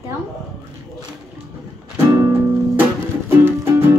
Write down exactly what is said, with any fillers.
Então...